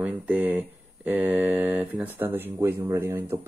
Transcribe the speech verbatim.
eh, fino al settantacinquesimo praticamente ho